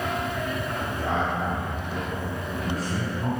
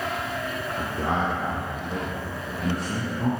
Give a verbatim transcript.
Ja, interessant.